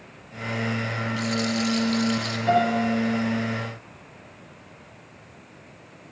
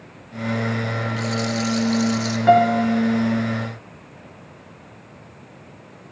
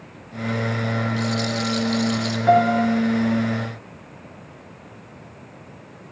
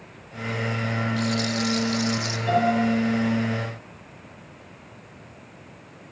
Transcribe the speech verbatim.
(no speech)